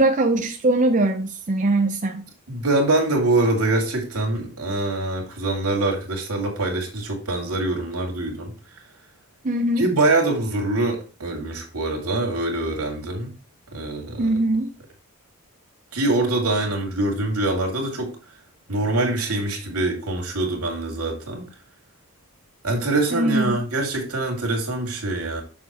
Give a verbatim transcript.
kavuştuğunu görmüşsün yani sen. Ben, ben de bu arada gerçekten eee kuzenlerle, arkadaşlarla paylaşınca çok benzer yorumlar duydum. Hı hı. Ki bayağı da huzurlu ölmüş bu arada. Öyle öğrendim. Eee, Hı hı. ki orada da aynen gördüğüm rüyalarda da çok normal bir şeymiş gibi konuşuyordu benimle zaten. Enteresan ya. Hmm. Gerçekten enteresan bir şey ya.